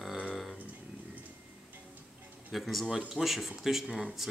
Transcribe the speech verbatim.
як називають площу, фактично це